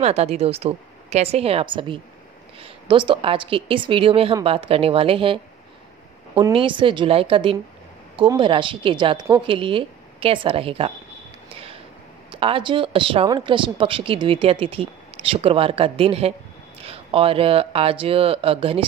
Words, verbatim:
माता दी दोस्तों, कैसे हैं आप सभी। दोस्तों आज की इस वीडियो में हम बात करने वाले हैं उन्नीस जुलाई का दिन कुंभ राशि के जातकों के लिए कैसा रहेगा। आज श्रावण कृष्ण पक्ष की द्वितीया तिथि शुक्रवार का दिन है और आज घनिष्ठ